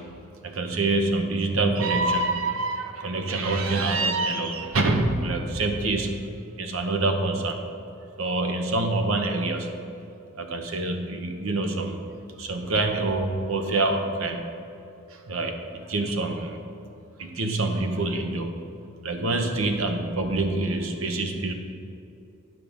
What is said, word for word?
I can say some digital connection, connection often are not enough. Like safety is, is another concern. So in some urban areas, I can say you know some some crime or, or fear of crime. Like it keeps some it keeps some people indoor. Like when street and public uh, spaces feel